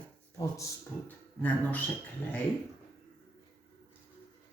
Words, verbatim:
pod spód nanoszę klej.